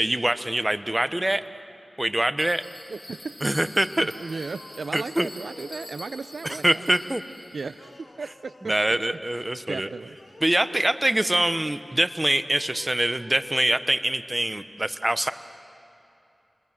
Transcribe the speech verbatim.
You watch and you're like, do I do that? Wait, do I do that? Yeah. Am I like that? Do I do that? Am I gonna snap like that? Yeah. Nah, that, that, that's what it is. But yeah, I think I think it's um definitely interesting. It's definitely I think anything that's outside